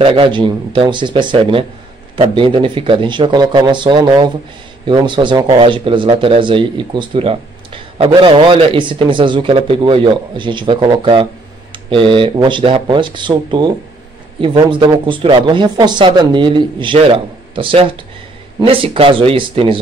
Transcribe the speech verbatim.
pregadinho. Então vocês percebem, né? Tá bem danificado. A gente vai colocar uma sola nova e vamos fazer uma colagem pelas laterais aí e costurar. Agora olha esse tênis azul que ela pegou aí, ó. A gente vai colocar é, o antiderrapante que soltou e vamos dar uma costurada, uma reforçada nele geral, tá certo? Nesse caso aí, esse tênis